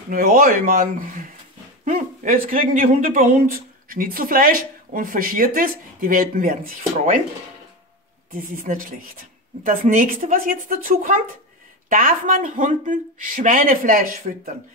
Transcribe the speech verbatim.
Naja, ich mein, hm, jetzt kriegen die Hunde bei uns Schnitzelfleisch und Faschiertes. Die Welpen werden sich freuen. Das ist nicht schlecht. Das nächste, was jetzt dazu kommt, darf man Hunden Schweinefleisch füttern.